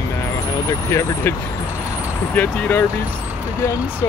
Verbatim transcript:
No, I don't think we ever did get to eat Arby's again. So